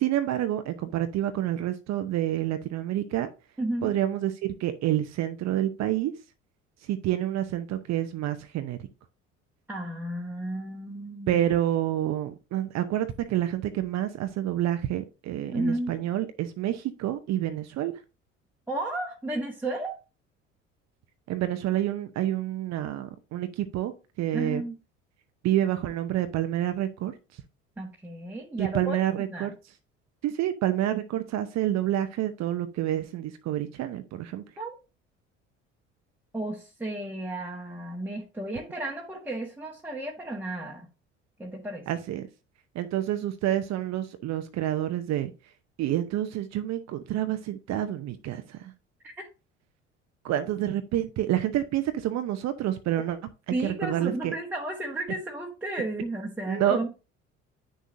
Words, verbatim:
Sin embargo, en comparativa con el resto de Latinoamérica, Ujú. podríamos decir que el centro del país sí tiene un acento que es más genérico. Ah, Pero mm, acuérdate que la gente que más hace doblaje eh, en ujú. español es México y Venezuela. Oh, Venezuela. En Venezuela hay un, hay una- un equipo que Ujú. vive bajo el nombre de Palmera Records. Ok, Y ya lo voy a Palmera buscar. Records, sí, sí, Palmera Records hace el doblaje de todo lo que ves en Discovery Channel, por ejemplo. O sea, me estoy enterando porque de eso no sabía, pero nada. ¿Qué te parece? Así es. Entonces ustedes son los, los creadores de... Y entonces yo me encontraba sentado en mi casa, cuando de repente la gente piensa que somos nosotros, pero no, hay que Sí, recordarles nosotros que pensamos siempre que son ustedes. O sea, no, como...